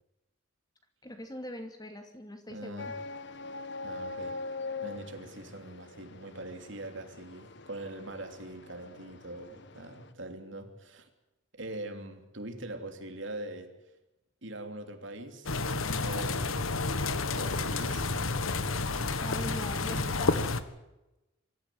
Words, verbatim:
Creo que son de Venezuela, sí, no estoy segura. Ah, ah, ok. Me han dicho que sí, son así muy paradisíacas y con el mar así calentito. Está, está lindo. Em, ¿tuviste la posibilidad de ir a algún otro país o, o vivís? Ay, no, yo nunca.